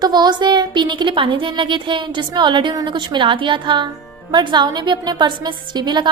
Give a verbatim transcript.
तो वो उसे पीने के लिए पानी देने लगे थे जिसमें ऑलरेडी उन्होंने कुछ मिला दिया था। बट जाओ ने भी अपने पर्स में सीसीटीवी लगा